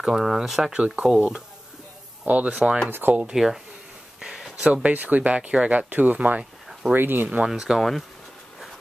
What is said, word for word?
going around. It's actually cold. All this line is cold here. So basically back here I got two of my Radiant ones going.